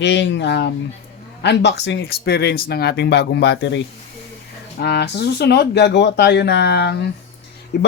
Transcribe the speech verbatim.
aking um, unboxing experience ng ating bagong battery. Uh, sa susunod, gagawa tayo ng